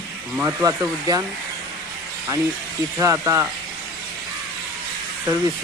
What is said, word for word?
महत्त्वाचं उद्यान आणि इथं आता सर्व्हिस